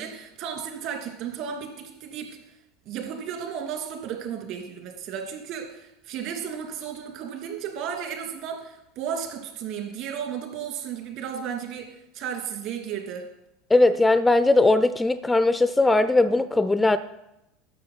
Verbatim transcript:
tam seni terk ettim, tamam bitti gitti deyip yapabiliyordu ama ondan sonra bırakamadı Behlül'ü mesela. Çünkü Firdevs Hanım'ın kızı olduğunu kabullenince bari en azından bu aşka tutunayım, diğer olmadı bu olsun gibi biraz bence bir çaresizliğe girdi. Evet, yani bence de orada kimlik karmaşası vardı ve bunu kabullen